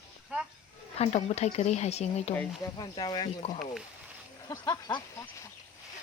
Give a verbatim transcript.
Phan trong bữa thay cái đấy hay xí người đồng. Iko.